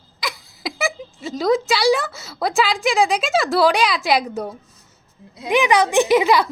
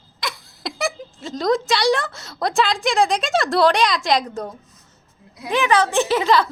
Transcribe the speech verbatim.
Loose চাললো ও ছাড়ছে না, দেখেছো ধরে আছে একদম। দিয়ে দাও দিয়ে দাও।